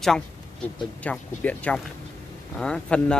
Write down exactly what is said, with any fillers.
trong, cục bên trong, cục điện trong. Đó, phần